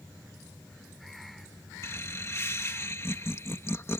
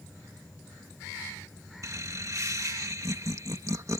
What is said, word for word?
(no speech)